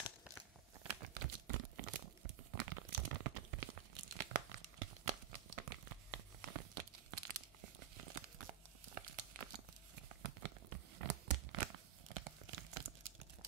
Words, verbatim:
(no speech)